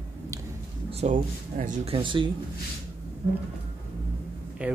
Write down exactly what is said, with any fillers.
So as you can see,